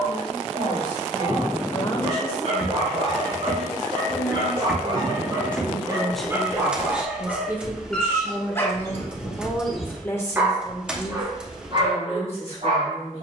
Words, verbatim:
If you could shower down all its blessings on you, your lives is for you.